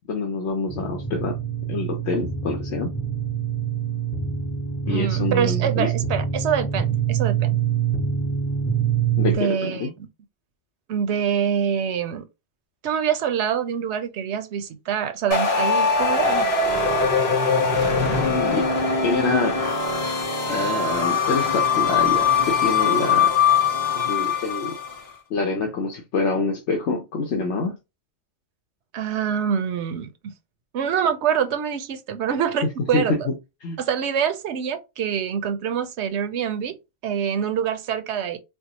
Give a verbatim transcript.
donde nos vamos a hospedar, el hotel, donde sea. Y eso mm, pero no es, espera, espera, eso depende, eso depende. ¿De qué depende? De, de, tú me habías hablado de un lugar que querías visitar, o sea, de ahí, ¿cómo era? Era uh, esta playa que tiene la, el, el, la arena como si fuera un espejo, ¿cómo se llamaba? Um, no me acuerdo, tú me dijiste, pero no recuerdo. O sea, lo ideal sería que encontremos el Airbnb eh, en un lugar cerca de ahí.